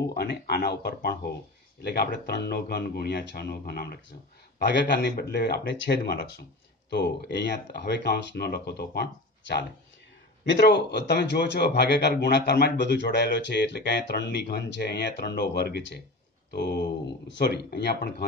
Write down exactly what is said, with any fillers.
અને આના ઉપર પણ હોવું એટલે કે આપણે ત્રણનો ઘન ગુણ્યા છ નો ઘન આમ લખીશું. ભાગાકારને બદલે આપણે છેદમાં લખશું તો અહીંયા હવે કાંસ ન લખો તો પણ ચાલે. મિત્રો તમે જુઓ છો ભાગાકાર ગુણાકારમાં જ બધું જોડાયેલો છે એટલે કે અહીંયા ત્રણની ઘન છે, અહીંયા ત્રણનો વર્ગ છે. તો સોરી અહીંયા પણ ઘન